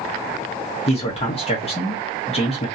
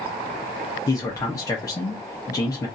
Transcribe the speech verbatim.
These were Thomas Jefferson, James McCarthy,